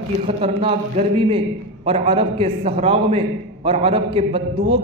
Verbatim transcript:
की ख़तरनाक गर्मी में और अरब के सहराओं में और अरब के बद्दुओं